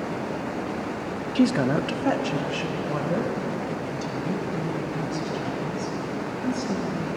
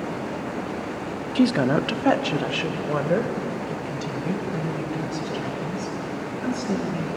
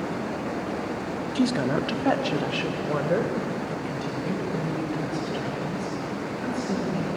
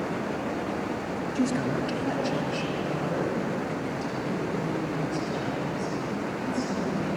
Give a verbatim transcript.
She's gone out to fetch it, I shouldn't wonder.